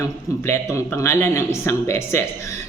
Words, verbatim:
ang kumpletong pangalan ng isang beses.